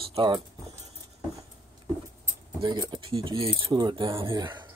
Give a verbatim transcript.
start. They got the P G A Tour down here.